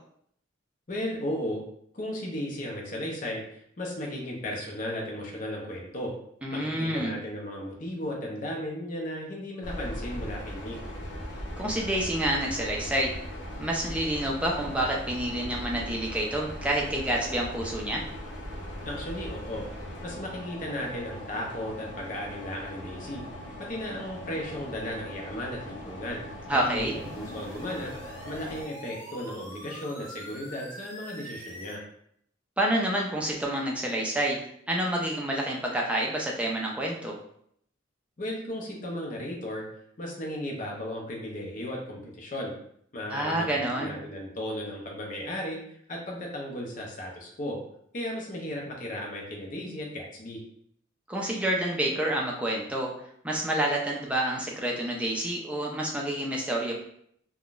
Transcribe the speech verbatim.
Well, oo. Kung si Daisy ang nagsalaysay, mas nagiging personal at emosyonal ang kwento. Makikita Hmm. natin ang mga motibo at damdamin niya na hindi man napansin mula kay Nick. Kung si Daisy nga ang nagsalaysay, mas nalilinaw ba kung bakit pinili niyang manatili kay Tom kahit kay Gatsby ang puso niya? Actually, oo. Mas makikita natin ang takot at pag-aalinlangan ni Daisy, pati na ang presyong dala ng yaman at lipunan. Kapag Okay. ang puso ang gumana, malaki ang epekto ng obligasyon at seguridad sa mga desisyon niya. Paano naman kung si Tom ang nagsalaysay? Ano magiging malaking pagkakaiba sa tema ng kwento? Well, kung si Tom ang narrator, mas nangingibabaw ang pribilehiyo at kompetisyon. Maaaring Ah, mapansin ganon. natin ang tono ng pagmamayari at pagtatanggol sa status quo. Kaya mas mahirap makiramay kina Daisy at Gatsby. Kung si Jordan Baker ang magkwento, mas malalatand ba ang sekreto ni Daisy o mas magiging misteryo?